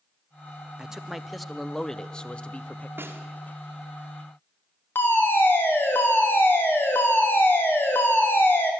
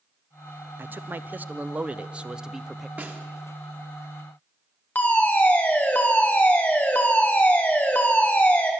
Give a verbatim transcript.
I took my pistol and loaded it so as to be prepared.